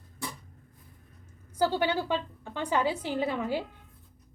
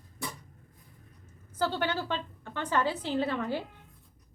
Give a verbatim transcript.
ਸਭ ਤੋਂ ਪਹਿਲਾਂ ਤਾਂ ਉੱਪਰ ਆਪਾਂ ਸਾਰੇ ਸੀਨ ਲਗਾਵਾਂਗੇ।